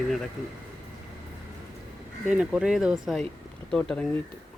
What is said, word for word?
നടക്കുന്നു. ഇതിനെ കുറേ ദിവസമായി പുറത്തോട്ടിറങ്ങിയിട്ട്.